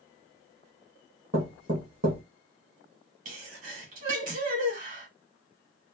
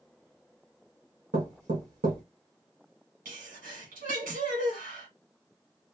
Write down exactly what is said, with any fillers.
Twenty